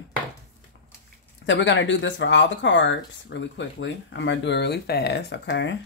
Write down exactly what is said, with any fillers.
So we're going to do this for all the cards really quickly. I'm going to do it really fast, okay?